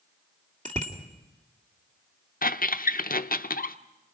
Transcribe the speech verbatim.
(no speech)